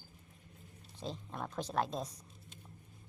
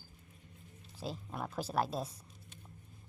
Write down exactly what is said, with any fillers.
See, I'm going to push it like this.